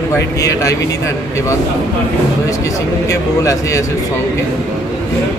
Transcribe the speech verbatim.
white की है, tie भी नहीं था इनके पास, तो इसके सिंगिंग के बोल ऐसे ऐसे सॉन्ग के